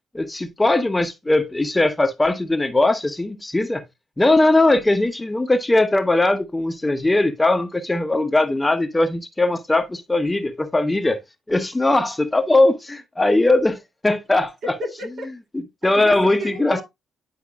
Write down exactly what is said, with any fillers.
Eu disse, pode, mas é, isso é, faz parte do negócio, assim, precisa? Não, não, não, é que a gente nunca tinha trabalhado com um estrangeiro e tal, nunca tinha alugado nada, então a gente quer mostrar para família, para família. Eu disse, nossa, tá bom. Aí eu. Então era muito engraçado.